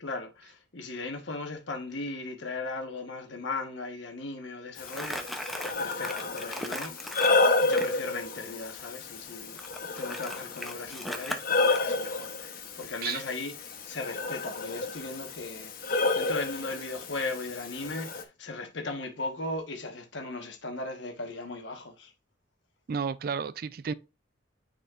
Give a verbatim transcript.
Claro, y si de ahí nos podemos expandir y traer algo más de manga y de anime o de ese rollo, perfecto, pero aquí no, yo prefiero la integridad, ¿sabes? Y si tengo que trabajar con obras literarias, pues mejor, porque al menos ahí se respeta, porque yo estoy viendo que dentro del mundo del videojuego y del anime se respeta muy poco y se aceptan unos estándares de calidad muy bajos. No, claro, sí, sí te